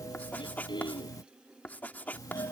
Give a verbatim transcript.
(no speech)